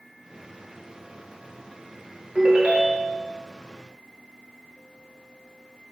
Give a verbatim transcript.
(no speech)